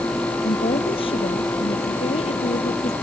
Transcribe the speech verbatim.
And then she went on a very economic